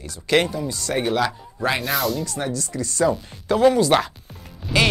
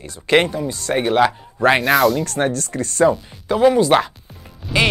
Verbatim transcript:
ok? Então me segue lá right now, links na descrição. Então vamos lá.